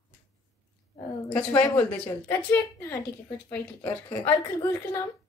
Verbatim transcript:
कछुआ बोल दे चल। कछुए, हाँ ठीक है, कछुआ ही ठीक है। और खरगोश का नाम